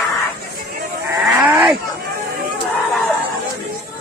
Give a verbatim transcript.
(no speech)